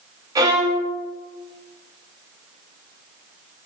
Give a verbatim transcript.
(no speech)